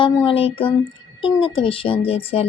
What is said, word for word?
അസ്സലാമു അലൈക്കും. ഇന്നത്തെ വിഷയം എന്ന് വെച്ചാൽ